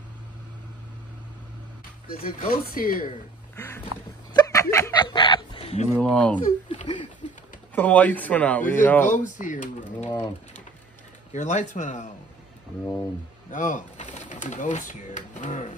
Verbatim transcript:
There's a ghost here. Leave me alone. The lights went out. There's a know. ghost here, bro. Leave me alone. Your lights went out. Leave me alone. No. There's a ghost here. Mm.